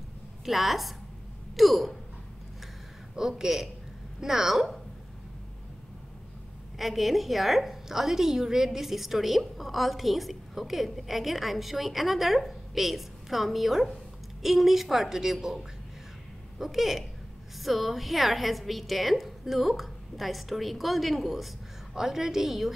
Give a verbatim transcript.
class two. Okay, now again here already you read this story, all things. Okay, again I am showing another page from your English for Today book. Okay, so here has written, look, the story Golden Goose. Already you